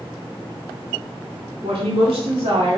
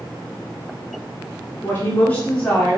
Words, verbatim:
what he most desired